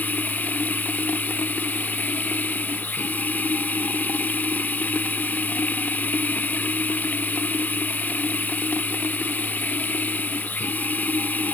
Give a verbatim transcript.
(no speech)